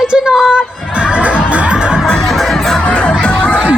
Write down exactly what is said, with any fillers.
Sunod!